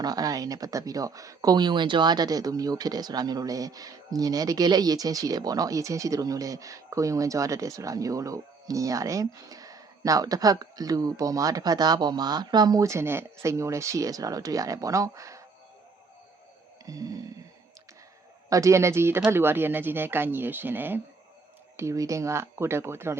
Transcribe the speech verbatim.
เนาะအဲ့ဒါတွေနဲ့ပတ်သက်ပြီးတော့ဂုံယူဝင်ကြွားတတ်တဲ့သူမျိုးဖြစ်တယ်ဆိုတာမျိုးလို့လည်းမြင်တယ်တကယ်လည်းအရေးချင်းရှိတယ်ပေါ့နော်အရေးချင်းရှိတဲ့လူမျိုးလည်းဂုံယူဝင်ကြွားတတ်တယ်ဆိုတာမျိုးလို့မြင်ရတယ်နောက်တစ်ဖက်လူပေါ်မှာတစ်ဖက်သားပေါ်မှာလွှမ်းမိုးခြင်းတဲ့စိတ်မျိုးလည်းရှိတယ်ဆိုတာတော့တွေ့ရတယ်ပေါ့နော်อืมအော်ဒီ energy တစ်ဖက်လူကဒီ energy နဲ့ကိုက်ညီလို့ရှင်တယ်ဒီ reading ကကိုယ့်တက်ကိုတော်တော်